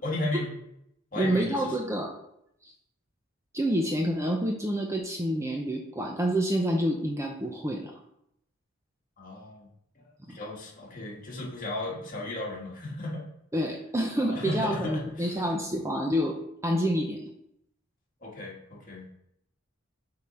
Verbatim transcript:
哦，你还没，我还以为我没到你是说，这个，就以前可能会住那个青年旅馆，但是现在就应该不会了。啊，比较 OK，就是不想要不想要遇到人嘛。对，比较可能偏向喜欢就安静一点的。OK OK，